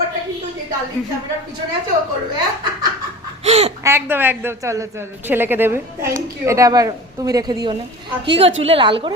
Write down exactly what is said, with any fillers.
একদম একদম, চলো চলো ছেলেকে দেবে, এটা আবার তুমি রেখে দিও না। কি গো চুলে লাল করে